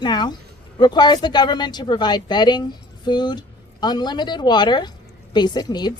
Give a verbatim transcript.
now requires the government to provide bedding, food, unlimited water, basic needs,